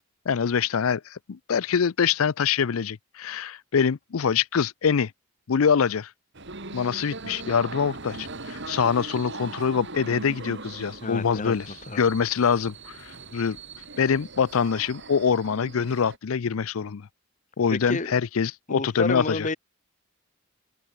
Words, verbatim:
En az beş tane. Herkese beş tane taşıyabilecek. Benim ufacık kız Eni. Blue alacak. Manası bitmiş. Yardıma muhtaç. Sağına soluna kontrol yapıp ede ede gidiyor kızcağız. Evet, Olmaz evet böyle. Batu, evet. Görmesi lazım. Benim vatandaşım o ormana gönül rahatlığıyla girmek zorunda. O yüzden Peki, herkes o totemi atacak.